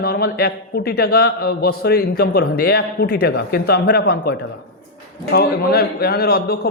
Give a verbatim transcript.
Normal এক কোটি টাকা বছরে ইনকাম করা হয় এক কোটি টাকা, কিন্তু আমরা পান কয় টাকা? মানে এখানের অধ্যক্ষ